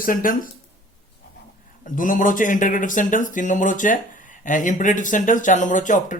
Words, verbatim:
sentence, দু নম্বর হচ্ছে interrogative sentence, তিন নম্বর হচ্ছে ইম্পারেটিভ সেন্টেন্স, চার নম্বর হচ্ছে অপটেটিভ